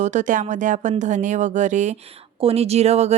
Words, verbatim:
तर त्यामध्ये आपण धने वगैरे, कोणी जिरं वगैरे